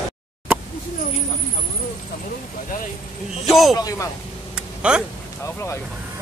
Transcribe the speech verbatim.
Sama lu, sama lu gak ada lagi. Yo. Vlog emang. Hah? Sama vlog lagi, Bang.